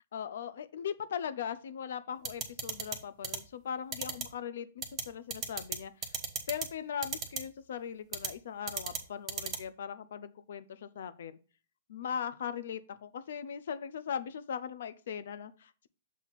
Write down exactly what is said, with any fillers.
Oo, eh, hindi pa talaga as in wala pa akong episode na napapanood. So, parang di ako maka-relate minsan sa sinasabi niya. Pero pinromise ko yun sa sarili ko na isang araw nga papanoorin ko yan para kapag nagkukuwento siya sa'kin, makaka-relate ako. Kasi minsan nagsasabi siya sa'kin ng mga eksena na